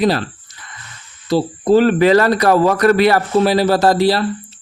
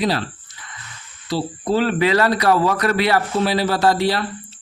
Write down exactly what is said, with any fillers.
ठीक ना। तो कुल बेलन का वक्र भी आपको मैंने बता दिया।